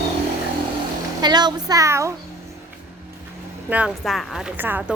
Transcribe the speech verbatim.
ฮัลโหลผู้สาวน้องสาวเด็กขาวตัว